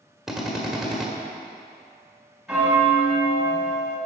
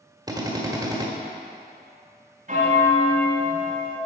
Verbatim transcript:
(no speech)